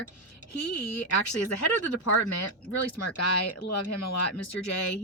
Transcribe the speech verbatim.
He actually is the head of the department, really smart guy, love him a lot, Mister J.